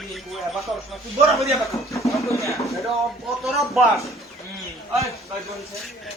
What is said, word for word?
Bator, bora dia bator. Waktunya. Ada motor abas. Hmm. Ay, bagon saya.